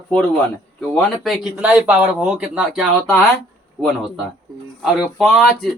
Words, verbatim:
Four one, one पे कितना भी पावर हो कितना क्या होता है, वन होता है। और पाँच